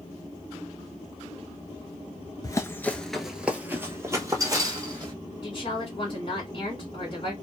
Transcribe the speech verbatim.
Did Charlotte want a knight errant or a devout